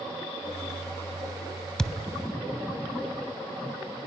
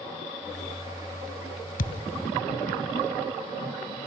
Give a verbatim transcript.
(no speech)